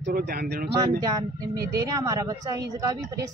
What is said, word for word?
थोड़ा ध्यान देना चाहिए। ध्यान में दे रहे हैं, हमारा बच्चा है, इसका भी